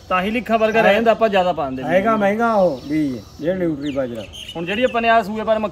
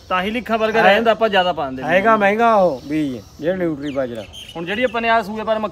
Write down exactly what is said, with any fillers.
ਤਾਂ ਹੀ ਲਿਖਾ ਵਰਗਾ ਰਹਿ ਜਾਂਦਾ ਆਪਾਂ ਜ਼ਿਆਦਾ ਪਾਉਂਦੇ ਹੈਗਾ ਮਹਿੰਗਾ ਉਹ ਬੀਜ ਜਿਹੜੇ ਨਿਊਟਰੀ ਬਾਜਰਾ ਹੁਣ ਜਿਹੜੀ ਆਪਾਂ ਨੇ ਆ ਸੂਏ ਪਰ